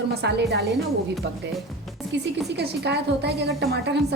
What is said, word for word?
मसाले डाले ना वो भी पक गए। किसी किसी का शिकायत होता है कि अगर टमाटर हम